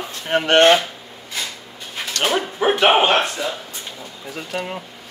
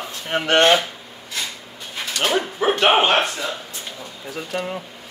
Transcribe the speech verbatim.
And uh, we're, we're done with that step. Is it done?